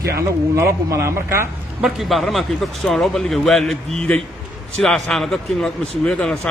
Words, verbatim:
anagu nala kulmanaa markaa markii baarlamaanka dadka soo loo bandhigay waa la diiday sidaasana dadkii mas'uuliyadda